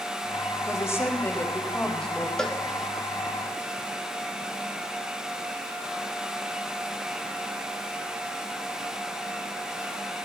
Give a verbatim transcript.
Because the same thing it becomes more.